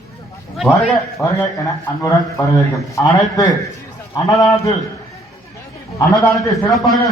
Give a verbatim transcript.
வருக வருக என அன்புடன் வரவேற்கும். அனைத்து அன்னதானத்தில் அன்னதானத்தை சிறப்பாக